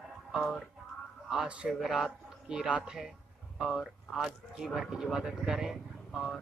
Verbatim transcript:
और आज शिवरात की रात है और आज जी भर की इबादत करें और